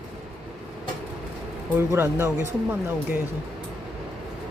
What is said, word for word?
얼굴 안 나오게 손만 나오게 해서.